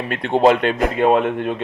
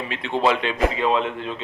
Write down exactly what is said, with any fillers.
मिथिकोबाल tablet के हवाले से जो कि